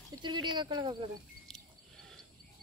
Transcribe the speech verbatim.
चित्र वीडियो का कलर